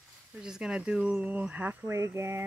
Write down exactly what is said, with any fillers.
We're just gonna do halfway again.